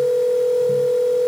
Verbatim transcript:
(no speech)